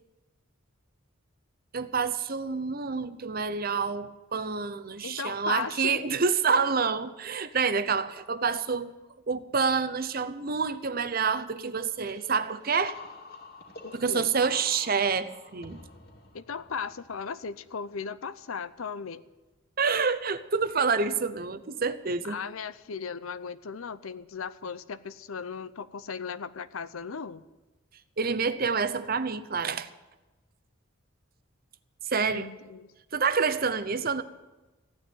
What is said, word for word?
Eu passo muito melhor o pano no Então chão aqui passe. do salão. Ainda, calma. Eu passo o pano no chão muito melhor do que você. Sabe por quê? Porque eu sou seu chefe. Então passa, eu falava assim, te convido a passar, tome. Tu não falaria isso não, eu tenho certeza. Ah, minha filha, eu não aguento não. Tem desaforos que a pessoa não consegue levar pra casa, não. Ele meteu essa pra mim, Clara. Sério. Tu tá acreditando nisso ou não?